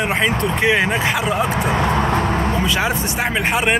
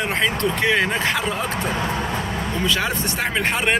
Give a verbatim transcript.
رايحين تركيا، هناك حر اكتر ومش عارف تستحمل الحر هنا.